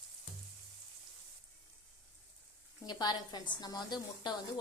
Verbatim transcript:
இங்கே பாருங்கள் ஃப்ரெண்ட்ஸ், நம்ம வந்து முட்டை வந்து